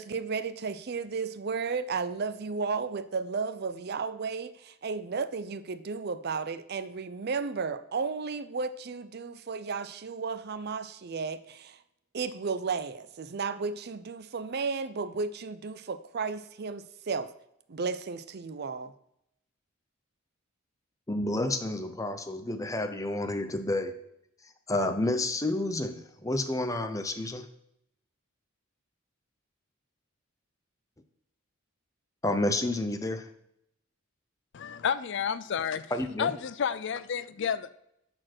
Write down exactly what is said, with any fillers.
Get ready to hear this word. I love you all with the love of Yahweh. Ain't nothing you could do about it. And remember, only what you do for Yahshua HaMashiach, it will last. It's not what you do for man, but what you do for Christ himself. Blessings to you all. Blessings, Apostle. It's good to have you on here today. Uh, Miss Susan, what's going on, Miss Susan? Oh, Miss Susan, you there? I'm here. I'm sorry. I'm just trying to get everything together.